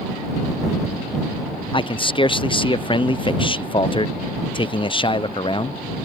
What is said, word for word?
I can scarcely see a friendly face, she faltered, taking a shy look around.